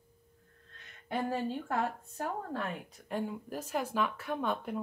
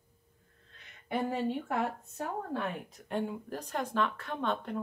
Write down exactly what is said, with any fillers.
And then you got selenite, and this has not come up in a